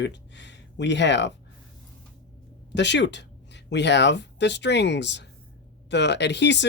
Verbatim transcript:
We have the chute. We have the strings, the adhesive